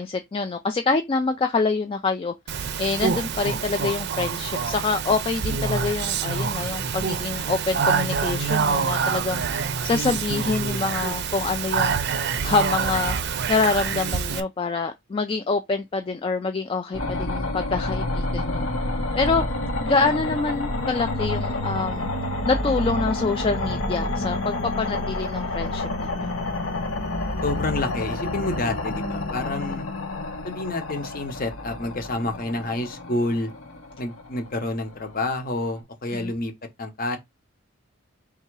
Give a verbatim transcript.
mindset niyo 'no. Kasi kahit na magkakalayo na kayo, eh, nandun pa rin talaga yung friendship. Saka okey din talaga yung, ah, yun nga yung pagiging open communication 'no, na talagang sasabihin yung mga kung ano yung, ah, mga nararamdaman niyo para maging open pa din or maging okey pa din yung pagkakaibigan niyo. Pero gaano naman kalaki yung, um, natulong ng social media sa pagpapanatili ng friendship ninyo? Sobrang laki. Isipin mo dati 'di ba, parang sabihin natin same setup, magkasama kayo ng high school, nag nagkaroon ng trabaho o kaya Hmm, lumipat ng kat